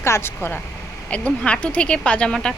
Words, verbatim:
কাজ করা, একদম হাঁটু থেকে পাজামাটা